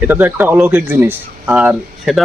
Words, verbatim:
এটা তো একটা অলৌকিক জিনিস, আর সেটা